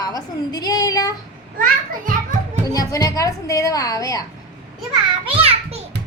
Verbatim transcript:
വാവ സുന്ദരിയായില്ല. കുഞ്ഞാപ്പൂനേക്കാൾ സുന്ദരിയുടെ വാവയാ.